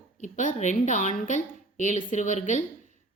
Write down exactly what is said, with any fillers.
இப்போ ரெண்டு ஆண்கள் ஏழு சிறுவர்கள்